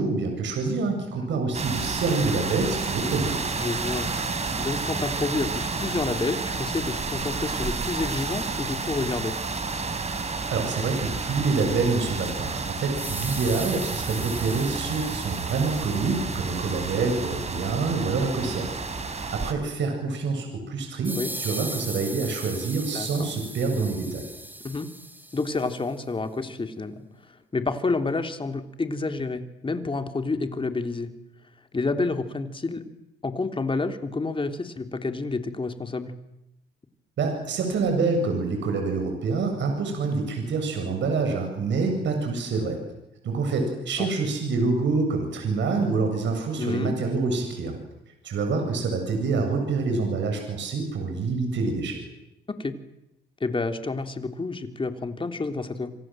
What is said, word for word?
ou bien que choisir, hein, qui compare aussi le cerveau de la bête et je ne prends pas prévu avec plusieurs labels, j'essaie de se concentrer sur les plus exigeants et de tout regarder. Alors c'est vrai que tous les labels ne sont pas là. En fait, l'idéal, ce serait de repérer ceux qui sont vraiment connus, comme le label européen ou alors écossais. Après, faire confiance au plus strict, oui. Tu vas voir que ça va aider à choisir sans se perdre dans les détails. Mmh. Donc c'est rassurant de savoir à quoi se fier finalement. Mais parfois l'emballage semble exagéré, même pour un produit écolabellisé. Les labels reprennent-ils en compte l'emballage ou comment vérifier si le packaging est éco-responsable? Ben, certains labels, comme l'écolabel européen, imposent quand même des critères sur l'emballage, hein, mais pas tous, c'est vrai. Donc en fait, cherche aussi des logos comme Triman ou alors des infos sur les matériaux recyclés. Tu vas voir que ça va t'aider à repérer les emballages pensés pour limiter les déchets. Ok. Eh ben, je te remercie beaucoup, j'ai pu apprendre plein de choses grâce à toi.